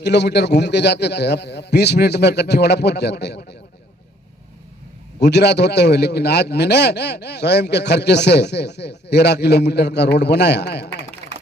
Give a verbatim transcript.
Kilometre घूम के जाते थे, अब बीस मिनट में कठियावाड़ा पहुंच जाते हैं गुजरात होते हुए। लेकिन आज मैंने स्वयं के खर्चे से तेरह किलोमीटर का रोड बनाया।